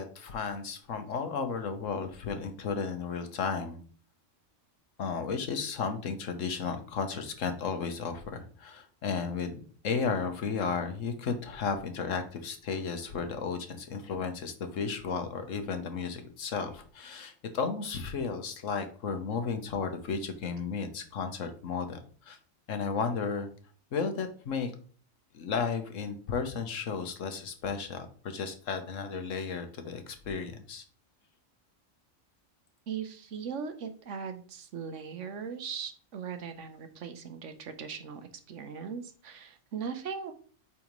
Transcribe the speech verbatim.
that fans from all over the world feel included in real time, uh, which is something traditional concerts can't always offer. And with A R or V R, you could have interactive stages where the audience influences the visual or even the music itself. It almost feels like we're moving toward a video game meets concert model. And I wonder, will that make live in person shows less special or just add another layer to the experience? I feel it adds layers rather than replacing the traditional experience. Nothing